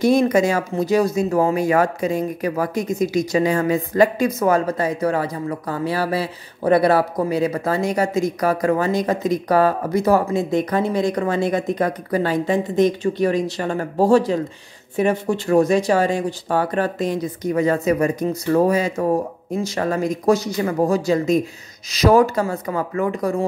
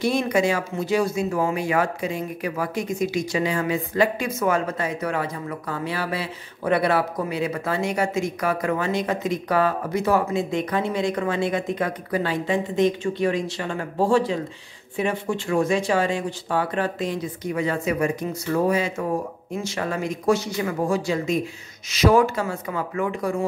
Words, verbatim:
यकीन करें आप मुझे उस दिन दुआओं में याद करेंगे कि वाकई किसी टीचर ने हमें सिलेक्टिव सवाल बताए थे और आज हम लोग कामयाब हैं। और अगर आपको मेरे बताने का तरीका, करवाने का तरीका, अभी तो आपने देखा नहीं मेरे करवाने का तरीका क्योंकि नाइन टेंथ देख चुकी है और इंशाल्लाह मैं बहुत जल्द, सिर्फ कुछ रोज़े चाह रहे हैं, कुछ ताक रहते हैं जिसकी वजह से वर्किंग स्लो है, तो इंशाल्लाह मेरी कोशिश है मैं बहुत जल्दी शॉर्ट कम अज़ कम अपलोड करूँ।